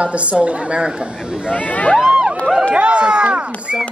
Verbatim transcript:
about the soul of America. So thank you so much.